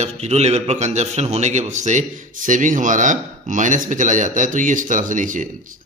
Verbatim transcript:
जब zero level पर consumption होने के से सेविंग हमारा माइनस में चला जाता है, तो ये इस तरह से नीचे